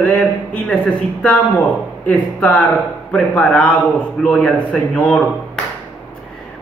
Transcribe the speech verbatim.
Y necesitamos estar preparados, gloria al Señor.